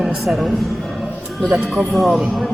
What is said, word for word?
seru. Dodatkowo